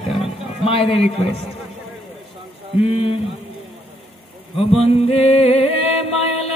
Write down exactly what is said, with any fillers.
মায়েদের রিকোয়েস্ট। ও বন্দে